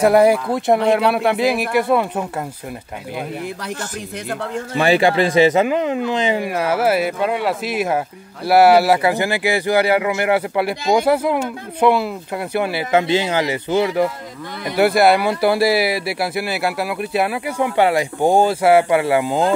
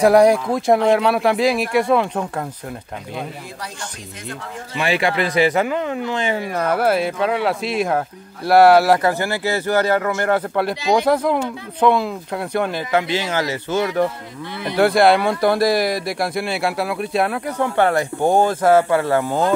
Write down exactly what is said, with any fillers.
Se las escuchan los hermanos también. ¿Y qué son? Son canciones también. Mágica Princesa. Sí. Mágica Princesa no, no es nada, es para las hijas. La, las canciones que Jesús Ariel Romero hace para la esposa son, son canciones también, Ale Zurdo. Entonces hay un montón de, de canciones que cantan los cristianos que son para la esposa, para el amor.